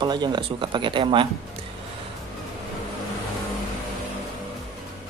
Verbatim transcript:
Kalau aja nggak suka paket Emma.